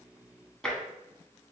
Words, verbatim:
(no speech)